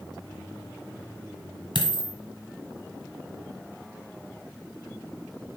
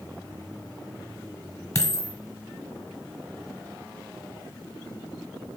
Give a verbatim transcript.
(no speech)